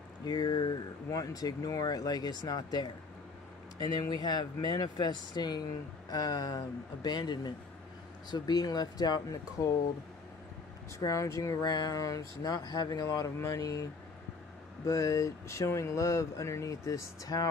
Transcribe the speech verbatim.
You're wanting to ignore it like it's not there. And then we have manifesting um, abandonment. So being left out in the cold, scrounging around, not having a lot of money, but showing love underneath this tower.